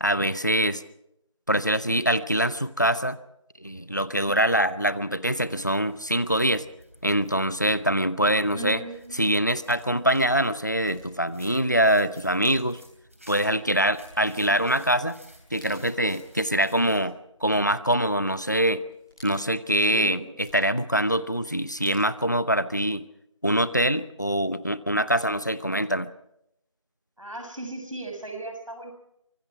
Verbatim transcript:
a veces, por decirlo así, alquilan sus casas eh, lo que dura la, la competencia, que son cinco días. Entonces también puedes, no sé, si vienes acompañada, no sé, de tu familia, de tus amigos, puedes alquilar, alquilar una casa que creo que, te, que será como, como más cómodo. No sé, no sé qué estarías buscando tú, si, si es más cómodo para ti un hotel o un, una casa, no sé, coméntame. Ah, sí, sí, sí, esa idea está buena.